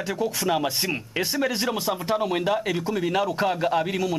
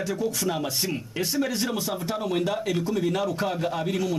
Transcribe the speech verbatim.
Tekokufuna amasimu esimu eziro musanvu ttaano mwenda ebikumi bina lukaaga abiri mu